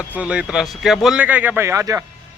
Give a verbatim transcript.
लई त्रास क्या बोलने का है क्या भाई? आजा